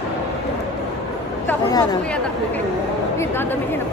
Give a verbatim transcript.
Tapos mamaya na. Hindi, dadamihin na.